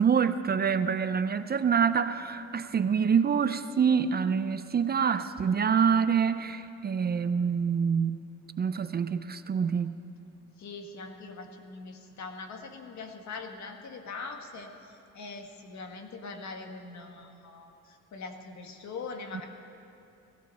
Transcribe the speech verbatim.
molto tempo della mia giornata a seguire i corsi all'università, a studiare, ehm, non so se anche tu studi. Sì, sì, anche io faccio l'università. Una cosa che mi piace fare durante le pause è sicuramente parlare con, con le altre persone, magari